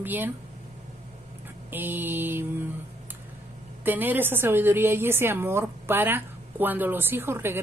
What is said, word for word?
Bien, y tener esa sabiduría y ese amor para cuando los hijos regresen